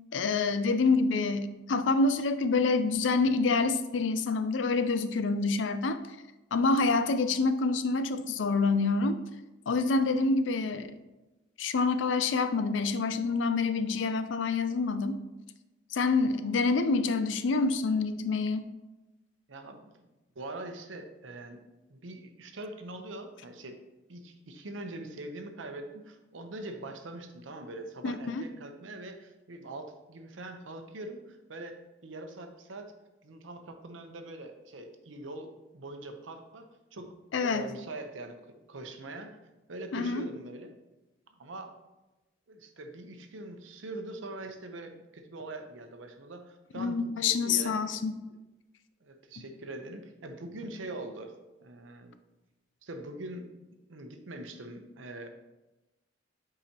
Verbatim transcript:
Ee, dediğim gibi kafamda sürekli böyle düzenli idealist bir insanımdır. Öyle gözükürüm dışarıdan. Ama hayata geçirmek konusunda çok zorlanıyorum. O yüzden dediğim gibi şu ana kadar şey yapmadım. Ben işe başladığımdan beri bir G M'ye falan yazılmadım. Sen denedin mi hiç öyle düşünüyor musun gitmeyi? Ya bu ara işte e, bir üç dört gün oluyor. Yani şey bir iki, iki gün önce bir sevdiğimi kaybettim. Ondan önce bir başlamıştım, tamam mı? Böyle Hı sabah hı. erken kalkmaya ve ne bileyim altı gibi falan kalkıyorum. Böyle bir yarım saat bir saat bizim tam kapının önünde böyle şey yol boyunca park var. Çok e, Evet. müsait yani ko- koşmaya. Öyle Hı hı. koşuyordum böyle. Ama işte bir üç gün sürdü, sonra işte böyle kötü bir olay geldi başımıza. Şu Hı, an bitti başınız sağ yani. olsun. Evet, teşekkür ederim. Ya bugün şey oldu. Ee, işte bugün gitmemiştim. Ee,